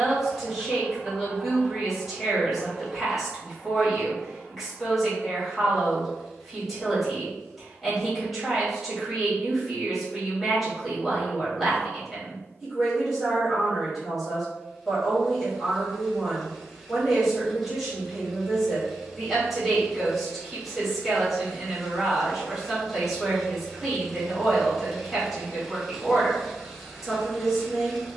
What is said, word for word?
Loves to shake the lugubrious terrors of the past before you, exposing their hollow futility, and he contrives to create new fears for you magically while you are laughing at him. He greatly desired honor, he tells us, but only if honor be won. One day a certain magician paid him a visit. The up-to-date ghost keeps his skeleton in a garage or someplace where it is cleaned and oiled and kept in good working order. Something to this name?